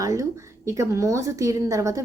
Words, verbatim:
వాళ్ళు ఇక మోజు తీరిన తర్వాత